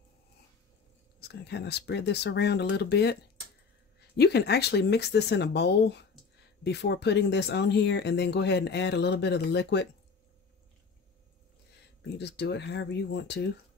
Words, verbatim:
Just going to kind of spread this around a little bit. You can actually mix this in a bowl before putting this on here, and then go ahead and add a little bit of the liquid. You just do it however you want to.